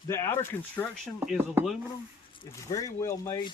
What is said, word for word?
The outer construction is aluminum. It's very well made.